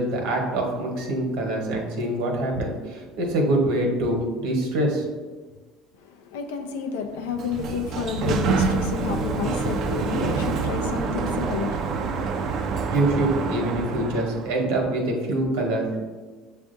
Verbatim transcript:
The act of mixing colors and seeing what happens. It's a good way to de-stress. I can see that I have been looking for a good expressive hobby myself. Maybe I should try something similar. You should, even if you just end up with a few colors